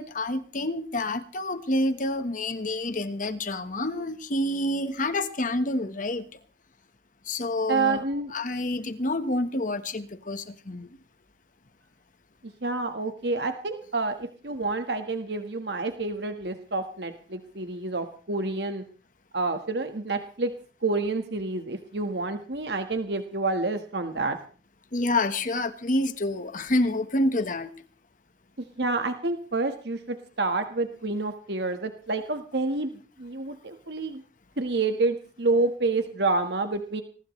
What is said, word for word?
I think the actor who played the main lead in that drama, he had a scandal, right? Uh, So n- I did not want to watch it because of him. yeah, okay. I think uh, if you want, I can give you my favorite list of Netflix series of Korean, uh, you know, Netflix Korean series. If you want me, I can give you a list on that. Yeah, sure, please do. I'm open to that. Yeah, I think first you should start with Queen of Tears. It's like a very beautifully created, slow paced drama between